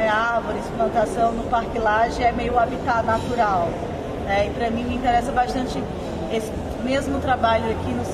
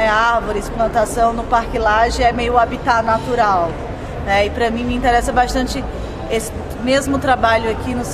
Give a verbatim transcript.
Árvores, plantação no Parque Lage é meio habitat natural, né? E para mim me interessa bastante esse mesmo trabalho aqui no